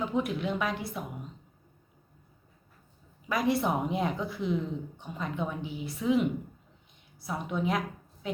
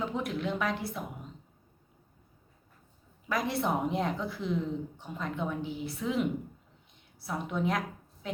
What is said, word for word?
มาพูดถึงเรื่องบ้านที่สองบ้านที่สองเนี่ยก็คือของขวัญกับวันดีซึ่งสองตัวเนี้ย